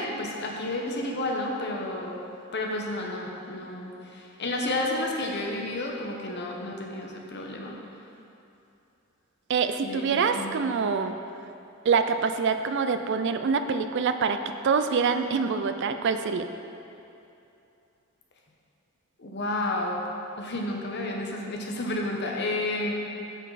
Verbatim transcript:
pues aquí debe ser igual, ¿no? Pero, pero pues no, no, no. En las ciudades en las que yo he vivido, como que no, no he tenido ese problema. Eh, si tuvieras como la capacidad como de poner una película para que todos vieran en Bogotá, ¿cuál sería? Wow, Uy, nunca me habían hecho esta pregunta. Eh...